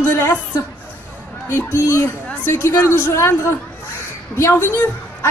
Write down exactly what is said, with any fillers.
de l'Est. Et puis, ceux qui veulent nous joindre, bienvenue.